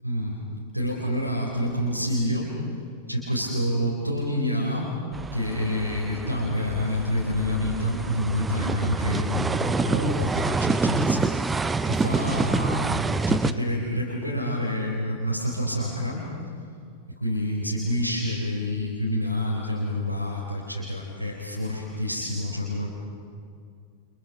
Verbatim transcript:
Mm, te lo, allora te lo consiglio. C'è questo Tony A che deve recuperare una statua sacra e quindi eseguisce i criminali, la rubata, eccetera, che è fortissimo.